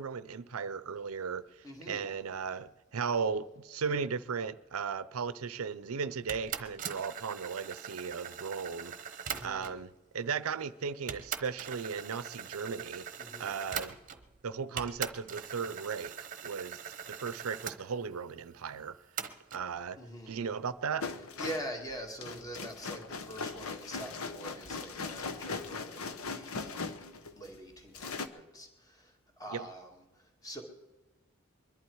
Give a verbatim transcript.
Roman Empire earlier, mm-hmm. and uh, how so many different uh, politicians, even today, kind of draw upon the legacy of Rome. Um, and that got me thinking, especially in Nazi Germany, uh, the whole concept of the Third Reich was, the First Reich was the Holy Roman Empire. Uh, mm-hmm. Did you know about that? Yeah, yeah, so that, that's like the first one of the Saxon War is like late eighteen hundreds. Um, yep. So,